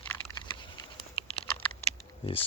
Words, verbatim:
І